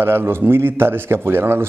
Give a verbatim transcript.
Para los militares que apoyaron a los